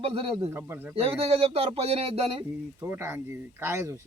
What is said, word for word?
Compulsory వెళ్తుంది. ఏ విధంగా చెప్తారు పదిహేను వేద్దని? తోట కాయ చూసి